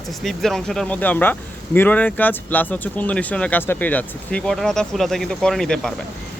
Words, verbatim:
স্লিভসের অংশটার মধ্যে আমরা মিররের কাজ প্লাস হচ্ছে কুন্দন স্টোনের কাজটা পেয়ে যাচ্ছি। থ্রি কোয়ার্টার হাতা ফুল হাতা কিন্তু করে নিতে পারবেন।